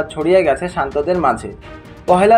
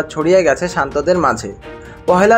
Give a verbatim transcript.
ছড়িয়ে গেছে শান্তদের মাঝে। পহেলা